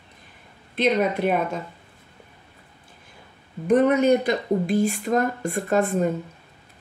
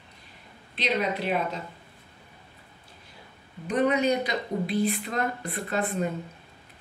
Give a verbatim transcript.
Первая триада. Было ли это убийство заказным?